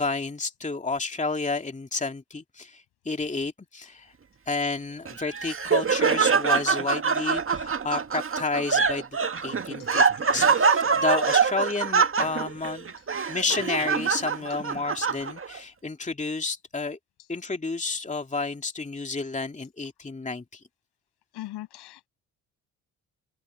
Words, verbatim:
lines to Australia in seventeen eighty-eight, and verticultures was widely uh, practiced by the eighteen fifties. The Australian um, missionary Samuel Marsden introduced uh, introduced uh, vines to New Zealand in eighteen ninety. Mhm.